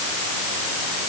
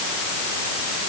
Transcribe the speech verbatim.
(no speech)